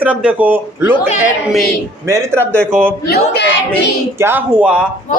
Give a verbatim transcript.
तरफ देखो, look at me. मेरी तरफ देखो, लुक एट मी। क्या हुआ?